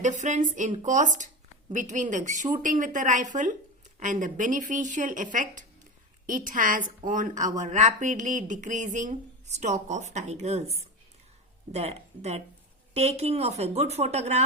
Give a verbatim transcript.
difference in cost between the shooting with the rifle and the beneficial effect it has on our rapidly decreasing stock of tigers. The, the taking of a good photograph